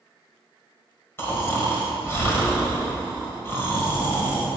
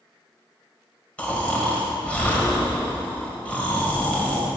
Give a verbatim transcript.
(no speech)